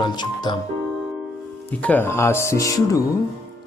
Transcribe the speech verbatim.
చెప్తాం. ఇక ఆ శిష్యుడు